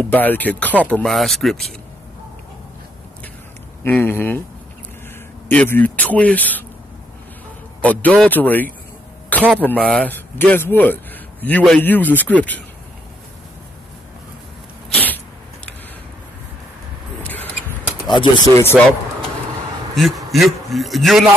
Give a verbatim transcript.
Nobody can compromise Scripture. Mm-hmm. If you twist, adulterate, compromise, guess what? You ain't using Scripture. I just said so. You, you, you're not